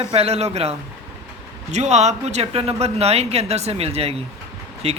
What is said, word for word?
Parallelogram जो आपको chapter number nine के अंदर से मिल जाएगी। ठीक